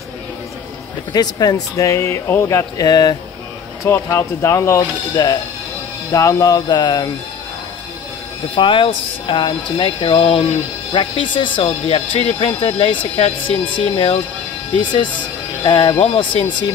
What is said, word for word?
The participants, they all got uh, taught how to download the download um, the files and to make their own rack pieces. So we have three D printed, laser cut, C N C milled pieces. Uh, one was C N C